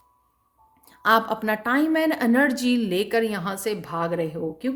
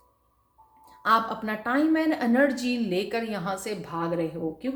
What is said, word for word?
आप अपना time and energy लेकर यहाँ से भाग रहे हो, क्यों